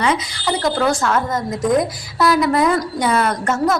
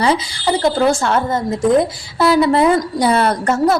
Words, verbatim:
அதுக்கப்புறம் சாரதா வந்துட்டு நம்ம கங்கா